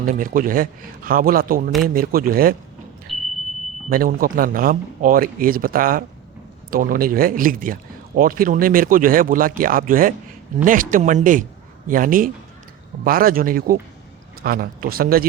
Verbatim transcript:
उन्होंने मेरे को जो है हाँ बोला। तो उन्होंने मेरे को जो है, मैंने उनको अपना नाम और एज बताया तो उन्होंने जो है लिख दिया। और फिर उन्होंने मेरे को जो है बोला कि आप जो है नेक्स्ट मंडे यानी बारह जनवरी को आना। तो संगत जी